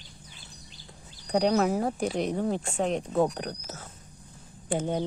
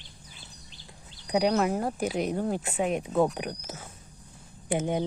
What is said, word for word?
ಕರೆ ಮಣ್ಣು ತಿರು ಇದು ಮಿಕ್ಸ್ ಆಗೈತೆ ಗೊಬ್ಬರದ್ದು ಎಲೆ ಎಲ್ಲ